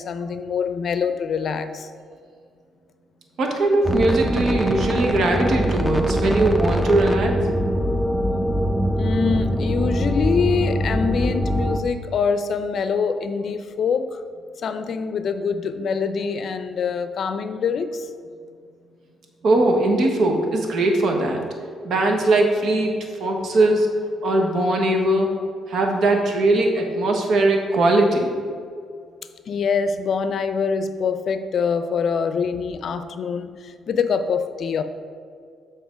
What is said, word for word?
Something more mellow to relax. What kind of music do you usually gravitate towards when you want to relax? Mm, usually ambient music or some mellow indie folk, something with a good melody and uh, calming lyrics. Oh, indie folk is great for that. Bands like Fleet, Foxes, or Bon Iver have that really atmospheric quality. Yes, Bon Iver is perfect uh, for a rainy afternoon with a cup of tea.